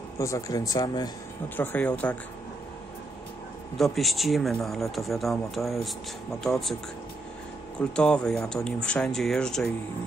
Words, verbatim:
pozakręcamy. No trochę ją tak dopieścimy, no ale to wiadomo, to jest motocykl kultowy. Ja to nim wszędzie jeżdżę i